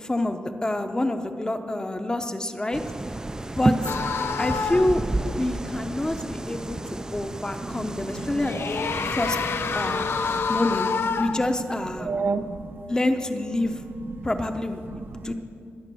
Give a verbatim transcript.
form of the, uh, one of the lo- uh, losses, right? But I feel we cannot be able to overcome them, especially at the first uh, moment. We just uh, learn to live probably to